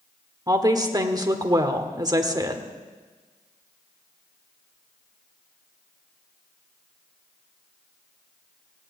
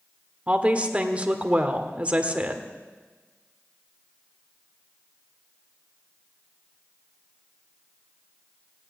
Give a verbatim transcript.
All these things look well, as I said.